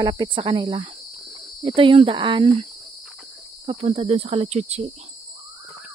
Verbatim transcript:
Kalapit sa kanila. Ito yung daan papunta dun sa Calachuchi.